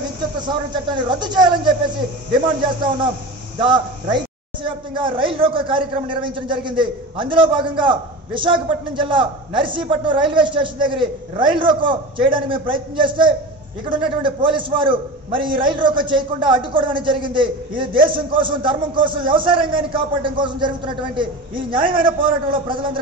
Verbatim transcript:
విద్యుత్ సవరణ చట్టాన్ని రద్దు చేయాలని చెప్పేసి డిమాండ్ చేస్తా ఉన్నాం. దేశవ్యాప్తంగా రైలు రోకో కార్యక్రమం నిర్వహించడం జరిగింది. అందులో భాగంగా విశాఖపట్నం జిల్లా నర్సీపట్నం రైల్వే స్టేషన్ దగ్గర రైలు రోకో చేయడానికి మేము ప్రయత్నం చేస్తే ఇక్కడ ఉన్నటువంటి పోలీసు వారు మరి ఈ రైలు రోకో చేయకుండా అడ్డుకోవడం జరిగింది. ఇది దేశం కోసం, ధర్మం కోసం, వ్యవసాయ రంగాన్ని కాపాడడం కోసం జరుగుతున్నటువంటి ఈ న్యాయమైన పోరాటంలో ప్రజలందరూ